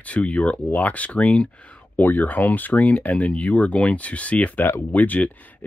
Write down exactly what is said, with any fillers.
to your lock screen or your home screen, and then you are going to see if that widget